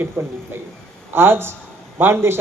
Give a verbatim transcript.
पण आज मान देशा